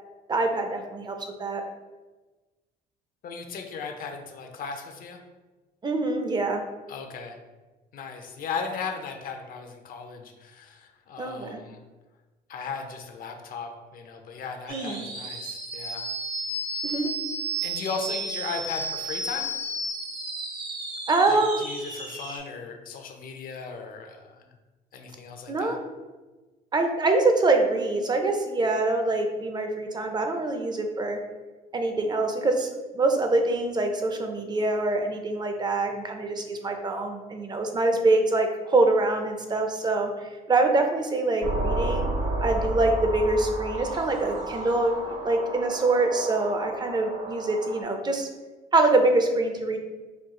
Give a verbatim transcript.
the iPad definitely helps with that. Well, you take your iPad into, like, class with you? Mhm, yeah. Okay. Nice. Yeah, I didn't have an iPad when I was in college. Okay. Um, I had just a laptop, you know, but yeah, an iPad is nice, yeah. And do you also use your iPad for free time? Like, do you use it Um for fun or social media or, uh, anything else like that? No. I I use it to, like, read, so I guess, yeah, that would, like, be my free time, but I don't really use it for anything else because most other things, like social media or anything like that, I can kinda just use my phone and, you know, it's not as big to, like, hold around and stuff, so but I would definitely say, like, reading, I do like the bigger screen. It's kinda like a Kindle, like, in a sort, so I kind of use it to, you know, just have, like, a bigger screen to read